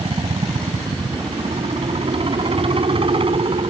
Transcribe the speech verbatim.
(no speech)